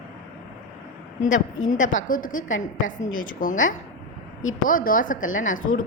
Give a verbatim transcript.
இந்த இந்த பக்குவத்துக்கு கண் பிசைஞ்சு வச்சுக்கோங்க. இப்போது தோசைக்கல்லை நான் சூடு